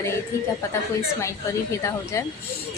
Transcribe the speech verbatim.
रही थी, क्या पता कोई स्माइल पर ही फिदा हो जाए।